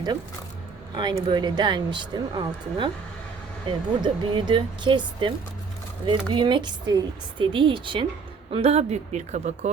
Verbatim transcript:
Aynı böyle delmiştim altına. Burada büyüdü. Kestim ve büyümek istediği için onu daha büyük bir kaba koydum.